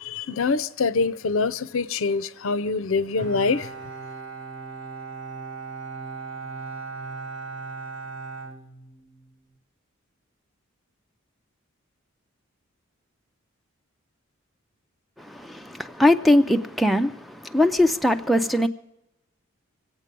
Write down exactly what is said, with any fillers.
Does studying philosophy change how you live your life? I think it can. Once you start questioning